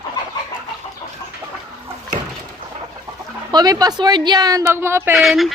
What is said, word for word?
Oh, may password yan bago mo open.